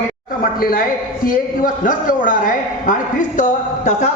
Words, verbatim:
म्हटलेलं आहे ती एक दिवस नष्ट होणार आहे आणि ख्रिस्त तसा